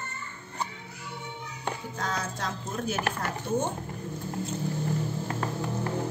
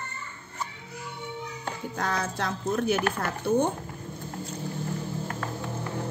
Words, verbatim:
Kita campur jadi satu.